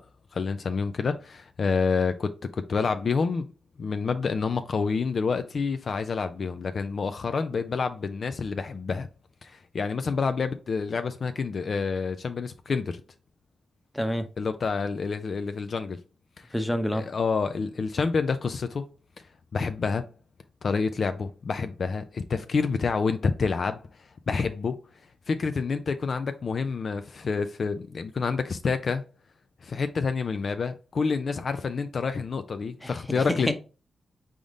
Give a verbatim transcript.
خلينا نسميهم كده. آه كنت كنت بلعب بيهم من مبدأ ان هم قويين دلوقتي فعايز العب بيهم، لكن مؤخرا بقيت بلعب بالناس اللي بحبها. يعني مثلا بلعب لعبة لعبة اسمها كندر، آه تشامبيون اسمه كندرد، تمام. اللي هو بتاع ال- اللي في اللي في الجنجل. في الجنجل، اه. اه ال- الشامبيون ده قصته بحبها، طريقة لعبه بحبها، التفكير بتاعه وانت بتلعب بحبه. فكرة ان انت يكون عندك مهم في في يكون عندك استاكة في حتة تانية من المابا، كل الناس عارفة ان انت رايح النقطة دي، فاختيارك